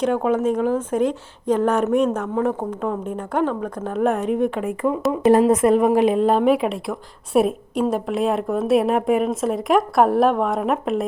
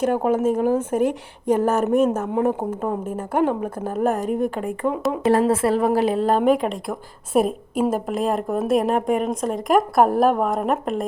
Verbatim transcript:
படிக்கிற குழந்தைங்களும் சரி எல்லாருமே இந்த அம்மனை கும்பிட்டோம் அப்படின்னாக்கா நம்மளுக்கு நல்ல அறிவு கிடைக்கும், இழந்த செல்வங்கள் எல்லாமே கிடைக்கும். சரி, இந்த பிள்ளையாருக்கு வந்து என்ன பேருன்னு சொல்லியிருக்கேன், கள்ளவாரண பிள்ளை.